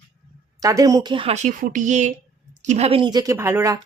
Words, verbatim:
তাদের মুখে হাসি ফুটিয়ে কিভাবে নিজেকে ভালো রাখ